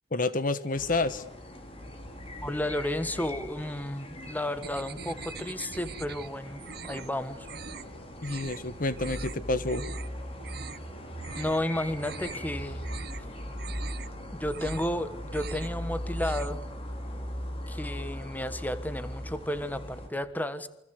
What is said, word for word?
Hola Tomás, ¿cómo estás? Hola Lorenzo, Mm, la verdad un poco triste, pero bueno, ahí vamos. Y eso, cuéntame qué te pasó. No, imagínate que yo tengo, yo tenía un motilado que me hacía tener mucho pelo en la parte de atrás